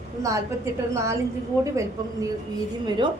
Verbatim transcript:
നാൽപ്പത്തിയെട്ട് ഒരു നാലിഞ്ചും കൂടി വലിപ്പം വീതിയും വരും.